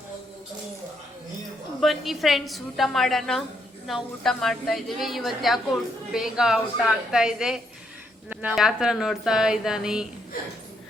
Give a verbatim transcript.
ಬನ್ನಿ ಫ್ರೆಂಡ್ಸ್, ಊಟ ಮಾಡೋಣ. ನಾವು ಊಟ ಮಾಡ್ತಾ ಇದ್ದೀವಿ. ಇವತ್ತು ಯಾಕೋ ಬೇಗ ಊಟ ಆಗ್ತಾ ಇದೆ. ಯಾವ ಥರ ನೋಡ್ತಾ ಇದ್ದಾನೆ